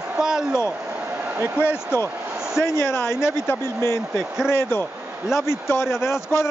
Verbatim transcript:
fallo, e questo segnerà inevitabilmente, credo, la vittoria della squadra